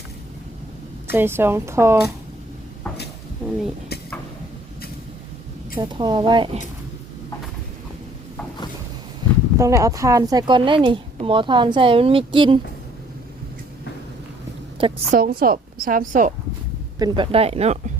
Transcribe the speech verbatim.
ใส่สองทออันนี้จะทอไว้ต้องได้เอาทานใส่ก่อนได้นี่หมอทานใส่มันมีกินจากสองศพสามศพเป็นแบบได้เนาะ